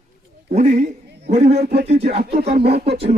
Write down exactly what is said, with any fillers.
উনি গরিবের প্রতি যে আত্মতার মহত্ব ছিল